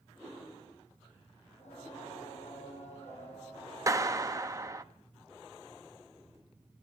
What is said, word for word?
(no speech)